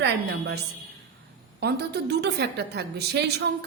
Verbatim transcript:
prime numbers, অন্তত দুটো factor থাকবে, সেই সংখ্যা